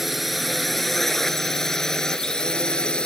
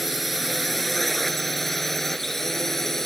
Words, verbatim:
(no speech)